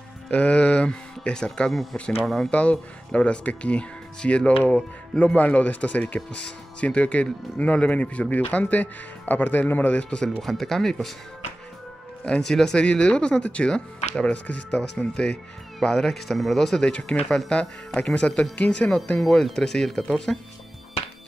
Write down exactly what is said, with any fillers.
Uh, es sarcasmo, por si no lo han notado. La verdad es que aquí sí es lo, lo malo de esta serie, que pues siento yo que no le benefició al dibujante. Aparte del número diez, pues el dibujante cambia y pues en sí la serie le dio bastante chida. La verdad es que sí está bastante padre. Aquí está el número doce. De hecho aquí me falta, aquí me salta el quince. No tengo el trece y el catorce.